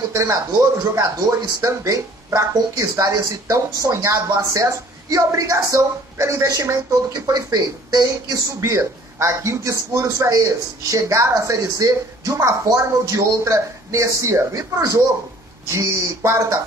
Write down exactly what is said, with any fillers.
o treinador, os jogadores também, para conquistar esse tão sonhado acesso, e obrigação pelo investimento todo que foi feito. Tem que subir. Aqui o discurso é esse, chegar à Série C de uma forma ou de outra nesse ano. E para o jogo de quarta-feira,